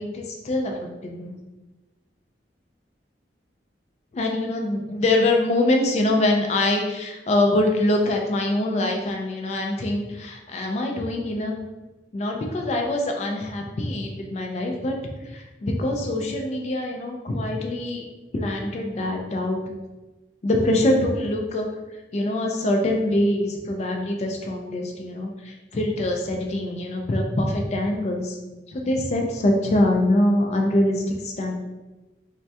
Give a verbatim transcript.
it is still affecting me. And you know, there were moments, you know, when I uh, would look at my own life and you know and think, am I doing enough? Not because I was unhappy with my life, but because social media, you know, quietly planted that doubt. The pressure to look, uh, you know, a certain way is probably the strongest. You know, filters, editing, you know, per- perfect angles. So they set such a you know, unrealistic standard.